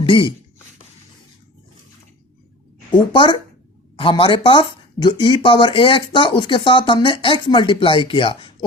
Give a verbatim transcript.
D. ऊपर हमारे पास जो ई पावर ए एक्स था उसके साथ हमने एक्स मल्टीप्लाई किया